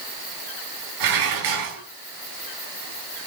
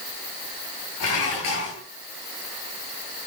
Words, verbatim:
(no speech)